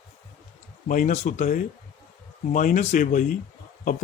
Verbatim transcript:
minus होता है minus ए Y